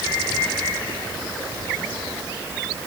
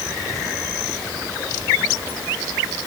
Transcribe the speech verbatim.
(no speech)